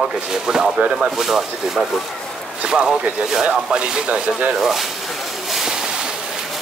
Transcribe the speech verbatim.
好价钱，分后壁你莫分哦，这个莫分，一百块价钱就喺红斑里面等于生菜落啊。